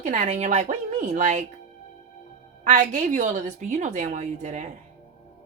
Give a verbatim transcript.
looking at it and you're like, what do you mean? Like, I gave you all of this, but you know damn well you didn't.